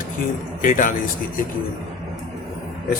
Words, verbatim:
की एट आ गई इसकी एक की